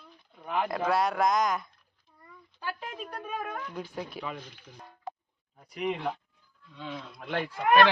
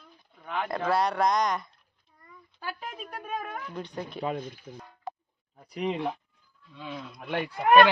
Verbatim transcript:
ರಾ ರಾ ತಟ್ಟೆ ದಿಕ್ಕಂದ್ರೆ ಅವರು ಬಿಡ್ಸಕ್ಕೆ ತಾಳೆ ಬಿಡ್ತಾರೆ ಸೀನ್ ಇಲ್ಲ ಹ್ಮ್ ಎಲ್ಲ ಇದು ಸಪ್ಪೆ